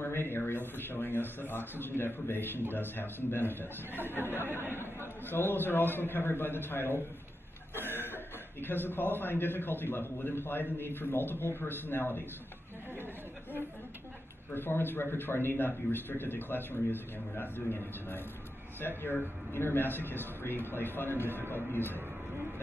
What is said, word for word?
Ariel for showing us that oxygen deprivation does have some benefits. Solos are also covered by the title because the qualifying difficulty level would imply the need for multiple personalities. Performance repertoire need not be restricted to klezmer music, and we're not doing any tonight. Set your inner masochist free, play fun and difficult music.